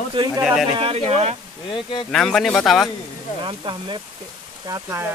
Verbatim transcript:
नाम बनी बतावा। नाम तो हमने क्या था